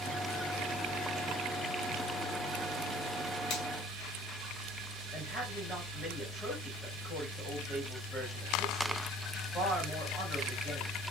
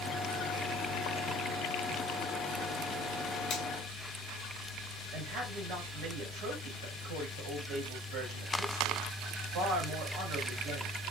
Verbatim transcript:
And having not many atrocities according to Old Babel's version of history, far more honorably gained.